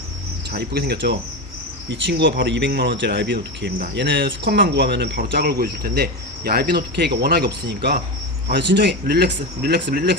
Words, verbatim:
자, 이쁘게 생겼죠? 이 친구가 바로 이백만 원짜리 알비노 투 케이입니다. 얘는 수컷만 구하면은 바로 짝을 구해줄 텐데, 이 알비노 투 케이가 워낙에 없으니까, 아, 진정해. 릴렉스, 릴렉스, 릴렉스.